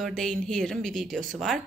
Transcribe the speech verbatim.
Ördeğin Here'ın bir videosu var.